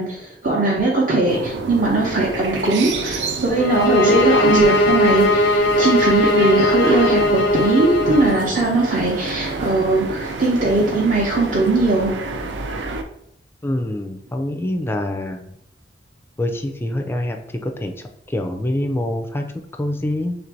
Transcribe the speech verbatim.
gọi nào nhất có thể, nhưng mà nó phải ấm cúng. Với nó phải dễ dọn dẹp trong này, chi phí thì hơi eo hẹp một tí, tức là làm sao nó phải uh, tinh tế tí, mày không tốn nhiều. Ừ, tao nghĩ là với chi phí hơi eo hẹp thì có thể chọn kiểu minimal pha chút cozy.